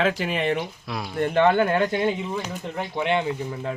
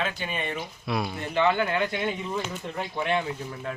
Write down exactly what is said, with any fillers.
நேரச்சனை ஆயிரும். இந்த ஆள்ல நேரச்சனையில இருபது இருபத்தி ஏழு ரூபாய்க்கு குறையாம வைக்கும்.